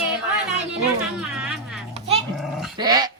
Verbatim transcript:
ค่อยได้นี่นะทางหมาค่ะเชะ